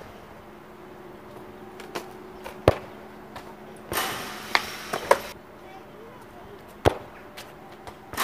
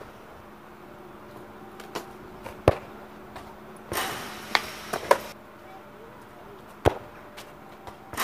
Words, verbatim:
(no speech)